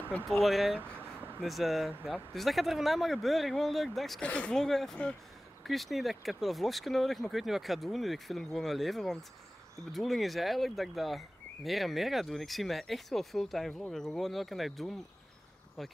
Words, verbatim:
Een pollerij. Dus, uh, ja. dus dat gaat er vandaag maar gebeuren. Gewoon een leuk dagje te vloggen even. Ik wist niet dat ik heb wel een vlogje nodig, maar ik weet niet wat ik ga doen. Dus ik film gewoon mijn leven. Want de bedoeling is eigenlijk dat ik dat meer en meer ga doen. Ik zie mij echt wel fulltime vloggen. Gewoon elke dag doen wat ik